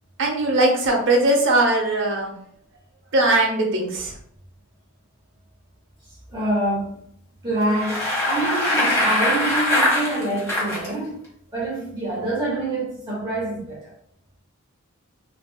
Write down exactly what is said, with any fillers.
And you like surprises or uh, planned things? Uh, Plan. I mean, I do something I like doing, but if the others are doing it, surprise is better.